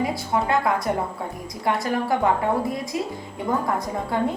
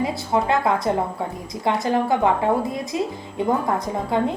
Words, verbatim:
ছটা কাঁচা লঙ্কা দিয়েছি, কাঁচা লঙ্কা বাটাও দিয়েছি এবং কাঁচা লঙ্কা আমি